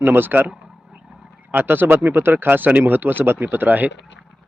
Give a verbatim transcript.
नमस्कार. आताचं बातमीपत्र खास आणि महत्त्वाचं बातमीपत्र आहे.